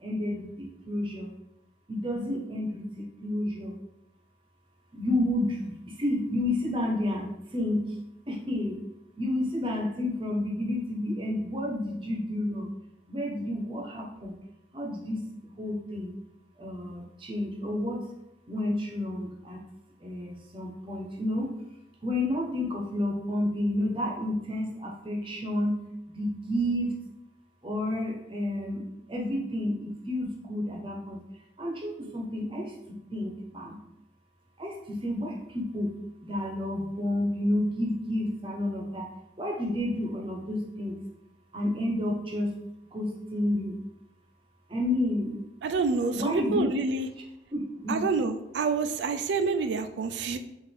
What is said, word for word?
ended with a closure. It doesn't end with a closure. You would see, you will sit down there and think. You will sit down and think from beginning to the end. What did you do wrong? Where did you? What happened? How did this whole thing uh, change, or what went wrong at uh, some point? You know, when you now think of love bombing, you know that intense affection, the gift, or um, everything. It feels good at that point. And true to something, I used to think, man. I used to say, why people that love bomb, you know, give gifts and all of that, why do they do all of those things and end up just ghosting you? I mean, I don't know. Some why people do really, I don't know. I was, I say maybe they are confused.